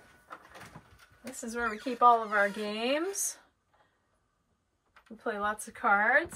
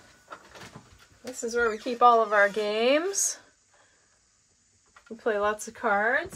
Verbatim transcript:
This is where we keep all of our games. We play lots of cards.